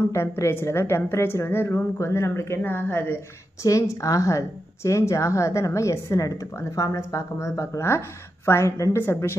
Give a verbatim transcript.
Temperature, அதாவது temperature வந்து ரூமுக்கு வந்து நம்மளுக்கு என்ன ஆகாது, சேஞ்ச் ஆகாது. சேஞ்ச் ஆகாத நம்ம எஸ்ன்னு எடுத்துப்போம். அந்த ஃபார்முலாஸ் பார்க்கும்போது பார்க்கலாம். ஃபைன் ரெண்டு சப்டிவிஷன்